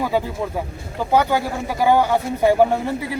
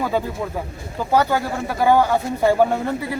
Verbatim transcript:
होता बिफोरचा तो पाच वाजेपर्यंत करावा असं मी साहेबांना विनंती केली.